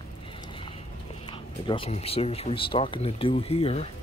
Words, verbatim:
They got some serious restocking to do here.